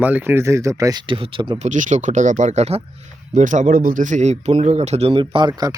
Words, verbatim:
মালিক নির্ধারিত প্রাইসটি হচ্ছে আপনার পঁচিশ লক্ষ টাকা পার কাঠা। ভিউয়ার্স আবারও বলতেছি, এই পনেরো কাঠা জমির পার কাঠা